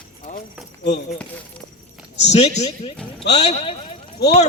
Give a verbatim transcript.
Six, five, four,